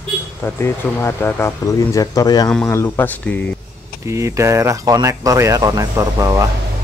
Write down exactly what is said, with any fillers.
Tadi cuma ada kabel injektor yang mengelupas di di daerah konektor ya, konektor bawah.